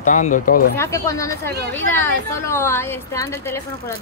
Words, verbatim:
Todo. O sea que cuando anda salvavidas solo este, anda el teléfono con los